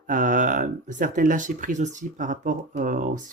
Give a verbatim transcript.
Euh, certaines lâcher prise aussi par rapport euh, aux